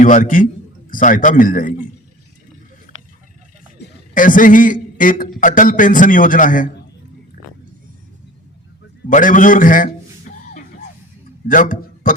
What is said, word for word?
परिवार की सहायता मिल जाएगी। ऐसे ही एक अटल पेंशन योजना है। बड़े बुजुर्ग हैं, जब